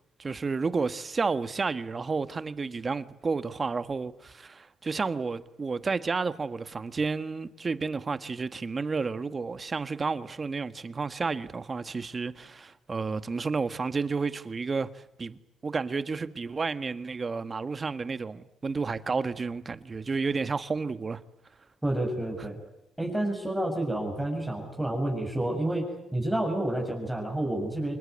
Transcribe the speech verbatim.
就是如果下午下雨，然后它那个雨量不够的话，然后就像我我在家的话，我的房间这边的话其实挺闷热的。如果像是刚刚我说的那种情况下雨的话，其实呃怎么说呢，我房间就会处于一个比我感觉就是比外面那个马路上的那种温度还高的这种感觉，就有点像烘炉了。对对对对对，哎，但是说到这个啊我刚才就想突然问你说，因为你知道，因为我在柬埔寨，然后我们这边